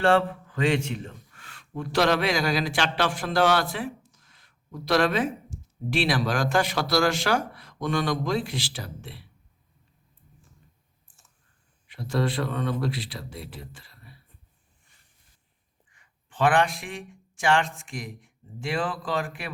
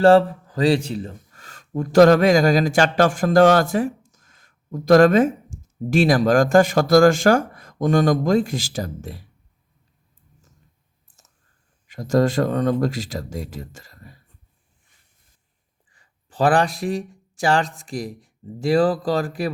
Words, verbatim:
বিপ্লব হয়েছিল? উত্তর হবে, দেখো এখানে চারটা অপশন দেওয়া আছে, উত্তর হবে ডি নাম্বার, অর্থাৎ সতেরোশো উননব্বই খ্রিস্টাব্দে। সতেরোশো উননব্বই খ্রিস্টাব্দে এটি উত্তর হবে। ফরাসি চার্চকে দেওকরকে